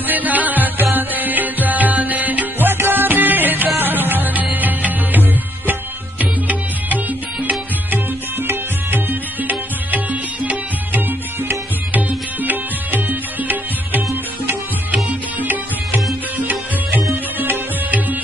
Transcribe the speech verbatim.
बिना जाने जाने वो जाने जाने